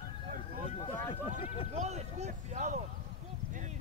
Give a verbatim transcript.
Noli, skupi, alo!